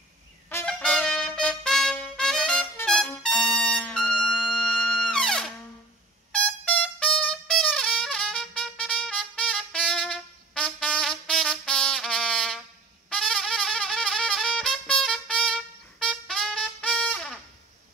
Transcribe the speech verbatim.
(no speech)